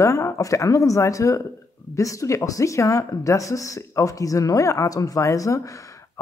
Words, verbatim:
Auf der anderen Seite bist du dir auch sicher, dass es auf diese neue Art und Weise